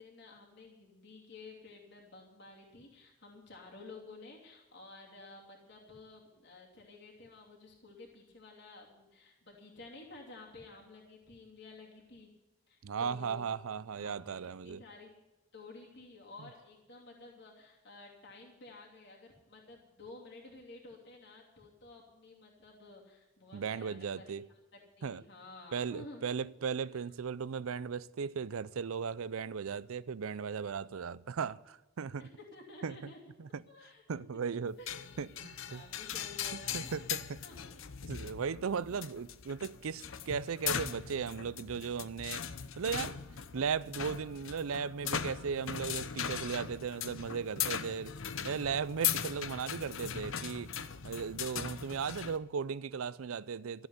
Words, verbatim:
दिन हमने हिंदी के पीरियड में बंक मारी थी हम चारों लोगों ने। और मतलब चले गए थे वहाँ, वो जो स्कूल के पीछे वाला बगीचा नहीं था जहाँ पे आम लगी थी, इमलियाँ लगी थी, तो हाँ हाँ हाँ हाँ हाँ, याद आ रहा है इतनी मुझे। सारी तोड़ी थी। और एकदम मतलब टाइम पे आ गए, अगर मतलब दो मिनट भी लेट होते ना तो तो अपनी मतलब बहुत बैंड बज ज्यादा जाती। परेशान लगती। पहले हाँ। पहले पहले प्रिंसिपल रूम में बैंड बजती, फिर घर से लोग आके बैंड बजाते, फिर बैंड बाजा बारात हो जाता। वही होता। काफी सही बोला। वही तो मतलब मतलब किस कैसे कैसे बचे हम लोग, जो जो हमने मतलब यार लैब वो दिन लैब में भी कैसे हम लोग जब टीचर चले जाते थे मतलब मज़े करते थे। लैब में टीचर लोग मना भी करते थे कि जो हम, तुम्हें याद है जब हम कोडिंग की क्लास में जाते थे तो